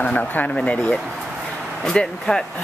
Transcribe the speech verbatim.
I don't know, kind of an idiot. And didn't cut